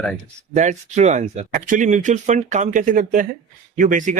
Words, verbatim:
I guess. That's true answer. Actually, mutual fund काम कैसे करता है? You basically